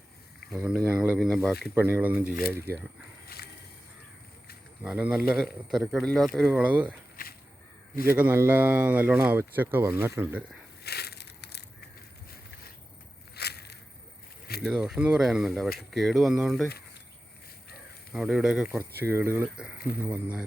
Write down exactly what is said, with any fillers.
അതുകൊണ്ട് ഞങ്ങൾ പിന്നെ ബാക്കി പണികളൊന്നും ചെയ്യാതിരിക്കുകയാണ്. എന്നാലും നല്ല തിരക്കേടില്ലാത്തൊരു വിളവ് ഇഞ്ചിയൊക്കെ നല്ല നല്ലോണം അവച്ചൊക്കെ വന്നിട്ടുണ്ട്. വലിയ ദോഷമെന്ന് പറയാനൊന്നുമില്ല, പക്ഷെ കേട് വന്നതുകൊണ്ട് അവിടെ ഇവിടെയൊക്കെ കുറച്ച് കേടുകൾ വന്നായിരുന്നു.